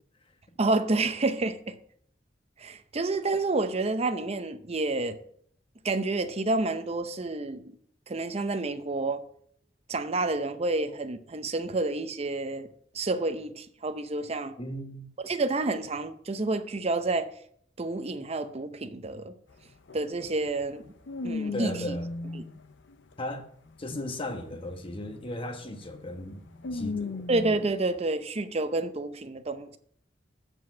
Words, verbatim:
哦，对，就是，但是我觉得它里面也感觉也提到蛮多是可能像在美国长大的人会很很深刻的一些社会议题，好比说像嗯，我记得他很常就是会聚焦在毒瘾还有毒品的的这些嗯对啊，对啊，议题上面。他就是上瘾的东西，就是因为他酗酒跟吸毒，对对对对对，酗酒跟毒品的东西。